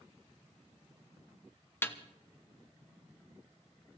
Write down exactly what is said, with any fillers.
(no speech)